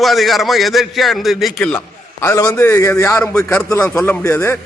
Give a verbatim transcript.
அதிகாரமா எதிர்ச்சியா இருந்து நீக்கலாம். அதுல வந்து யாரும் போய் கருத்துலாம் சொல்ல முடியாது.